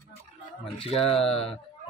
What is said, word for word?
మంచిగా